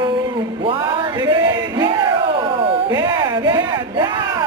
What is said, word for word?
One, two, zero. Get, get down.